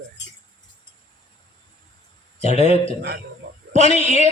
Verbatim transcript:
ચડક પણ એ